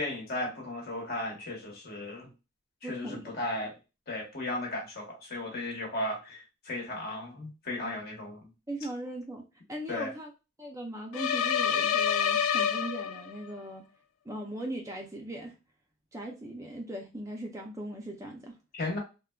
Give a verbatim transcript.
电影在不同的时候看，确实是确实是不太对不一样的感受吧。所以我对这句话非常非常有那种非常认同。哎，你有对看那个吗？宫崎骏有一个很经典的那个呃《魔女宅急便》，宅急便，对，应该是这样，中文是这样讲。天呐，